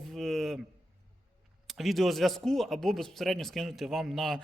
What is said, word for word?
в відеозв'язку або безпосередньо скинути вам на